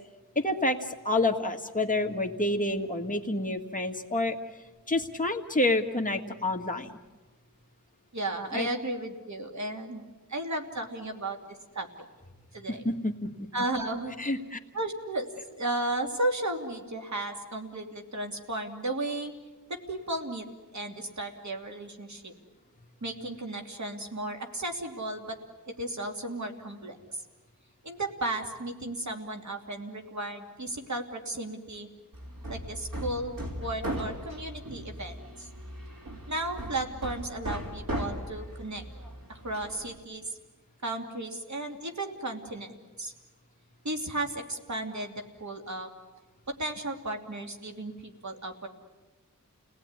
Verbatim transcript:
It affects all of us, whether we're dating or making new friends or just trying to connect online, Yeah, I right? agree with you. And I love talking about this topic today. Um, social, uh, social media has completely transformed the way the people meet and start their relationship, making connections more accessible, but it is also more complex. In the past, meeting someone often required physical proximity, like the school, work, or community events. Now, platforms allow people to connect across cities, countries, and even continents. This has expanded the pool of potential partners, giving people oppor-